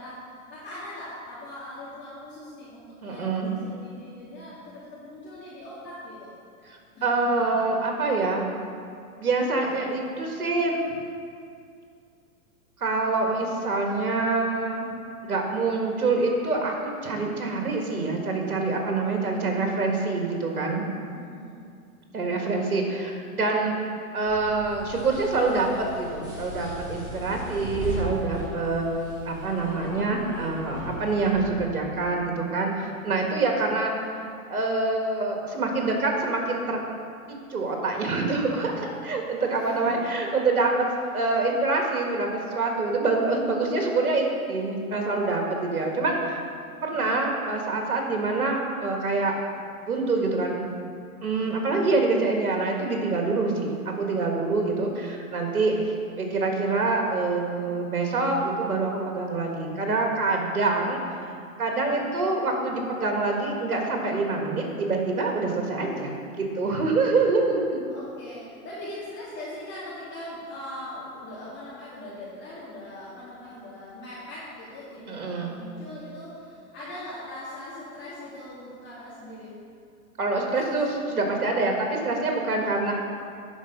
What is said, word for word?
Nah, Kakak ada nggak apa ritual khusus nih untuk biar ide Mhm. ide-idenya cepet-cepet muncul nih di otak gitu? Eee, apa ya, biasanya itu sih kalau misalnya nggak muncul itu aku cari-cari sih ya, cari-cari apa namanya, cari-cari referensi gitu kan. Cari referensi dan, eee, syukur sih selalu dapet gitu, selalu dapet inspirasi, selalu dapet apa namanya, eee, apa nih yang harus dikerjakan gitu kan. Nah itu ya karena, eee, semakin dekat semakin terpicu otaknya untuk untuk apa namanya, untuk dapet, eee, inspirasi, untuk dapet sesuatu itu bagu eee, bagusnya syukurnya ini sih, nah selalu dapet gitu ya. Cuman pernah, eee, saat-saat di mana, eee, kayak buntu gitu kan, mmm, apalagi ya dikerjain ya, nah itu ditinggal dulu sih, aku tinggal dulu gitu, nanti, eee, kira-kira, eee, besok itu baru aku pegang lagi. Kadang-kadang, kadang itu waktu dipegang lagi nggak sampai lima menit, tiba-tiba udah selesai aja, gitu. Oke, tapi bikin stres nggak sih Kak ketika, eee, udah apa namanya, udah deadline, udah apa namanya, udah mepet gitu, idenya nggak Mhm. muncul gitu, ada nggak rasa stres gitu untuk Kakak sendiri? Kalau stres tuh sudah pasti ada ya, tapi stresnya bukan karena